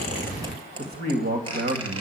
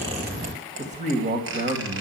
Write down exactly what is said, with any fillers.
The three walk loudly.